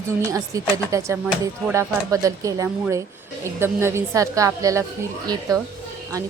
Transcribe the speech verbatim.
जुनी असली तरी त्याच्यामध्ये थोडाफार बदल केल्यामुळे एकदम नवीनसारखं आपल्याला फील येतं आणि